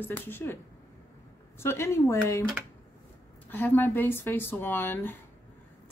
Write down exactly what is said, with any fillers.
that you should. So anyway, I have my base face on.